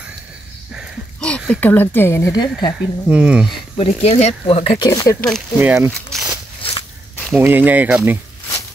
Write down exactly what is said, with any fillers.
เป็นกำลังใจในเด้อค่ะพี่น้องบริเก็บเห็ดปวกกับเก็บเห็ดมันเมียนหมูใหญ่ๆครับนี่